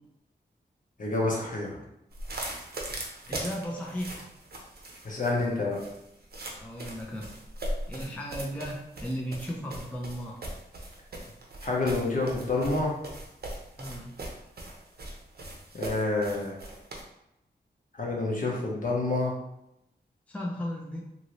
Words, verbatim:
إجابة صحيحة. إجابة صحيحة. اسألني أنت بقى. أقول لك أنا إيه الحاجة اللي بنشوفها في الضلمة؟ الحاجة اللي بنشوفها في الضلمة؟ آه. حاجة اللي بنشوفها في الضلمة. سهل خالص دي.